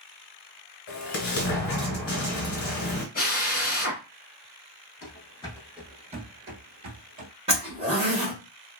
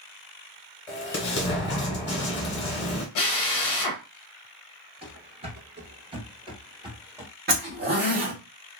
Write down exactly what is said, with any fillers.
(no speech)